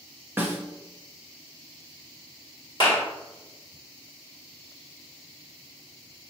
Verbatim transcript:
(no speech)